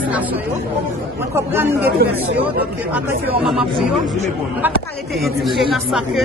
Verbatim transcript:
Je comprends des pressions, donc en tant que maman pour eux, je ne vais pas arrêter de dire ça que